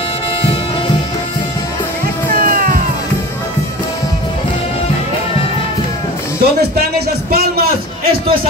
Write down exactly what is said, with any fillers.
¿Dónde están esas palmas? Esto es